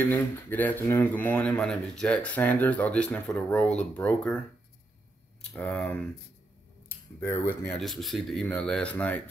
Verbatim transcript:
Good evening, good afternoon, good morning. My name is Jack Sanders, auditioning for the role of Broker. Um, bear with me, I just received the email last night